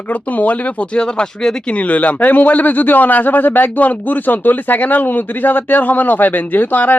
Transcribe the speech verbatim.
Mobile পঁচিশ হাজার পাঁচশো টাকা দিয়ে কিনি লইলাম। এই মোবাইল যদি অনায়াসে পাশে ব্যাগ দোকান ঘুরিছন তাহলে সেকেন্ড হ্যান্ড উনত্রিশ হাজার টাকার সমান পাইবেন, যেহেতু আর